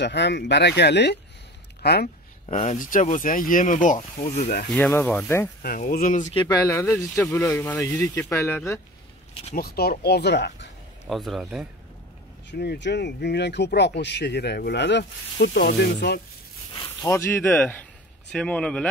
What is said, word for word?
ham barakali, ham jicha bo'lsa ham yemi bor o'zida. Yemi bor-da. Ha, o'zimizning kepaklarda jicha bo'lak, mana yirik kepaklarda miqdor ozroq. Ozroq-da. Shuning uchun bundan ko'proq qo'shishga kerak bo'ladi. Xuddi oddiy misol tojiydi semoni bilan